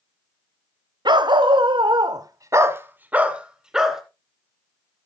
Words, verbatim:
(no speech)